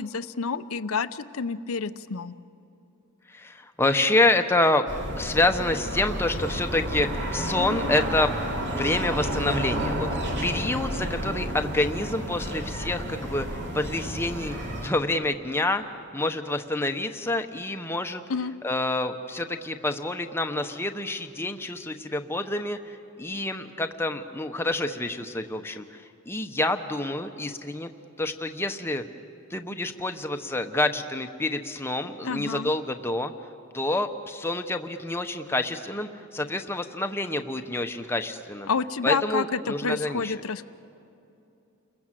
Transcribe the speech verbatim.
За сном и гаджетами перед сном? Вообще, это связано с тем, то что всё-таки сон- это время восстановления. Вот период, за который организм после всех, как бы, потрясений во время дня может восстановиться и может, Мгм. э, всё-таки позволить нам на следующий день чувствовать себя бодрыми и как-то, ну, хорошо себя чувствовать, в общем. И я думаю искренне, то что если ты будешь пользоваться гаджетами перед сном, з Ага. незадолго до, то сон у тя будет не очень качественным, соответственно, восстановление будет не очень качественным. А у тебя Поэтому как это нужно происходит? ограничивать. Рас